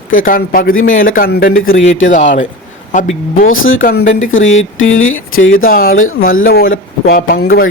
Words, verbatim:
പകുതി മേലെ content create ചെയ്ത ആൾ, ആ ബിഗ് ബോസ് കണ്ടൻറ്റ് ക്രിയേറ്റിൽ ചെയ്ത ആൾ നല്ലപോലെ പങ്ക്